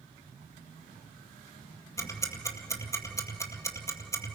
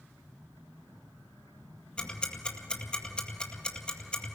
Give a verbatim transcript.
(no speech)